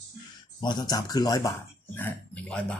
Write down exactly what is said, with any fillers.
มอสามคือร้อยบาทนะฮะหนึ่งร้อยบาท